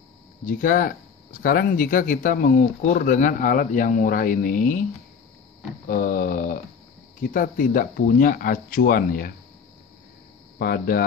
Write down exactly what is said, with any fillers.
Jika sekarang jika kita mengukur dengan alat yang murah ini, eh, kita tidak punya acuan ya pada